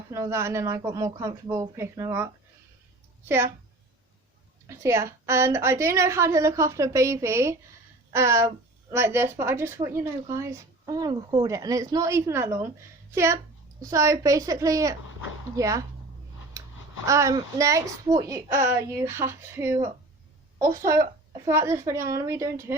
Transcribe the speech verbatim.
and all that, and then I got more comfortable with picking her up. So yeah, so yeah, and I do know how to look after a baby uh, like this, but I just thought, you know guys, I want to record it, and it's not even that long. So yeah, so basically, yeah. Um, next, what you uh you have to also throughout this video, I'm going to be doing two.